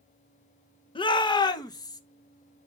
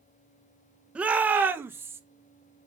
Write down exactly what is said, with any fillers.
Loose!